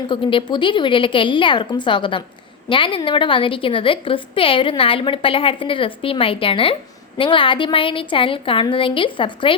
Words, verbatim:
കുക്കിൻ്റെ പുതിയൊരു വീഡിയോയിലേക്ക് എല്ലാവർക്കും സ്വാഗതം. ഞാൻ ഇന്നിവിടെ വന്നിരിക്കുന്നത് ക്രിസ്പി ആയ ഒരു നാലുമണി പലഹാരത്തിൻ്റെ റെസിപ്പിയുമായിട്ടാണ്. നിങ്ങൾ ആദ്യമായാണ് ഈ ചാനൽ കാണുന്നതെങ്കിൽ സബ്സ്ക്രൈബ്